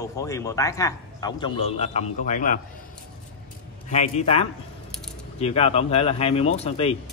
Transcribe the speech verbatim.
Phổ Hiền Bồ Tát ha. Tổng trọng lượng là tầm có khoảng là hai ký tám, chiều cao tổng thể là hai mươi mốt xăng ti mét.